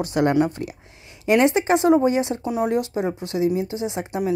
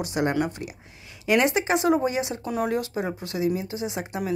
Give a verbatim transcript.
porcelana fría. En este caso lo voy a hacer con óleos, pero el procedimiento es exactamente